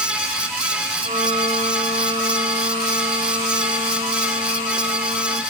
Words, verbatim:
(no speech)